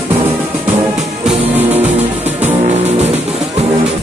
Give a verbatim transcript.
(no speech)